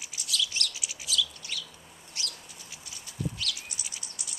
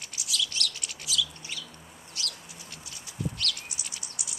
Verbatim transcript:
(no speech)